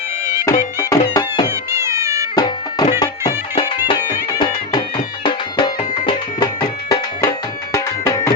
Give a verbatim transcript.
(no speech)